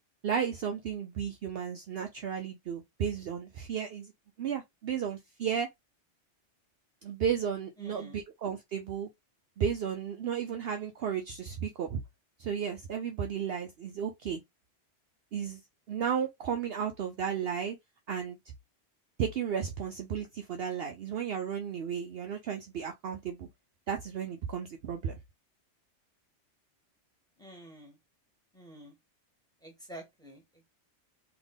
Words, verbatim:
Lie is something we humans naturally do based on fear is yeah, based on fear, based on not Mm. being comfortable, based on not even having courage to speak up. So yes, everybody lies is okay. Is now coming out of that lie and taking responsibility for that lie. Is when you're running away, you're not trying to be accountable. That is when it becomes a problem. Mm. Mm. Exactly.